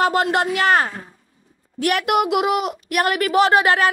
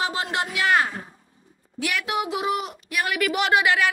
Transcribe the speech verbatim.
Bondonnya. Dia tuh guru yang lebih bodoh dari